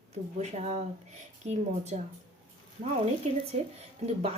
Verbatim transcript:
দুব্বো শাক, কি মজা। মা অনেক এনেছে কিন্তু